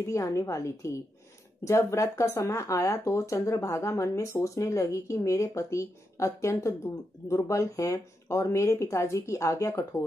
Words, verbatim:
भी आने वाली थी। जब व्रत का समय आया तो चंद्रभागा मन में सोचने लगी कि मेरे पति अत्यंत दुर्बल हैं और मेरे पिताजी की आज्ञा कठोर